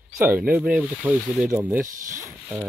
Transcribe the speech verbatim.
So, never been able to close the lid on this. Uh,